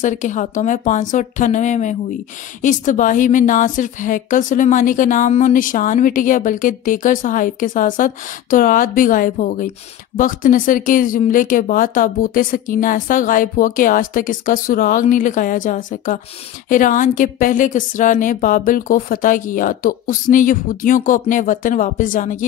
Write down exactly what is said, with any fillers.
Sir के हाथों में पाँच सौ अट्ठानवे में हुई। इस तबाही में ना सिर्फ हैकल सुलेमानी का नाम और निशान मिट गया बल्कि दीगर सहाइफ के साथ साथ तौरात भी गायब हो गई। बख्त नसर के इस जुमले के बाद ताबूत सकीना ऐसा गायब हुआ कि आज तक इसका सुराग नहीं लगाया जा सका। ईरान के पहले किस्रा ने बाबिल को फतह किया तो उसने यहूदियों को अपने वतन वापस जाने की